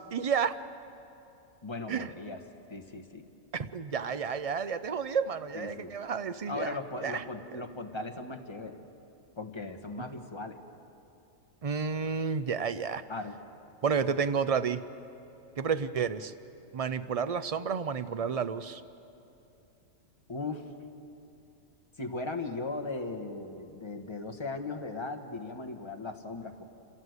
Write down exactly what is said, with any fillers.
Y ya. Bueno, podrías, sí, sí, sí. Ya, ya, ya, ya te jodí, hermano. Ya, sí, ya, sí. ¿Qué vas a decir? Ahora, los, los, los portales son más chéveres, porque son más visuales. Mmm, ya, ya. Claro. Bueno, yo te tengo otra a ti. ¿Qué prefieres? ¿Manipular las sombras o manipular la luz? Uf. Si fuera mi yo de, de, de doce años de edad, diría manipular las sombras.